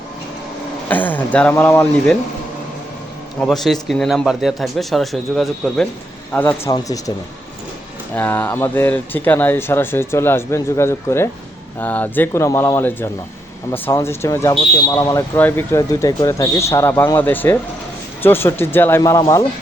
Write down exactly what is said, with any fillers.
যারা মালামাল নেবেন অবশ্যই স্ক্রিনে নাম্বার দেওয়া থাকবে, সরাসরি যোগাযোগ করবেন আজাদ সাউন্ড সিস্টেমে। আমাদের ঠিকানায় সরাসরি চলে আসবেন যোগাযোগ করে যে কোনো মালামালের জন্য। আমরা সাউন্ড সিস্টেমে যাবতীয় মালামালের ক্রয় বিক্রয় দুইটাই করে থাকি। সারা বাংলাদেশে চৌষট্টি জেলায় মালামাল